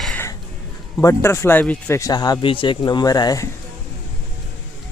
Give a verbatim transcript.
Butterfly बीचपेक्षा हा beach एक number आहे.